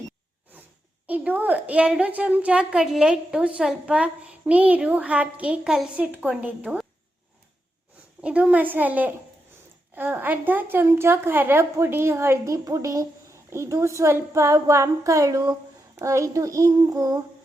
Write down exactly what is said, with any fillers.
ಇದು ಎರಡು ಚಮಚ ಕಡಲೆ ಹಿಟ್ಟು ಸ್ವಲ್ಪ ನೀರು ಹಾಕಿ ಕಲಸಿಟ್ಕೊಂಡಿದ್ದು. ಇದು ಮಸಾಲೆ, ಅರ್ಧ ಚಮಚ ಖಾರ ಪುಡಿ, ಹಳದಿ ಪುಡಿ, ಇದು ಸ್ವಲ್ಪ ವಾಮಕಾಳು, ಇದು ಇಂಗು,